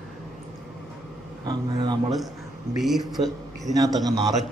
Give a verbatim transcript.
അങ്ങനെ നമ്മൾ ബീഫ് ഇതിനകത്തങ്ങ് നിറച്ച്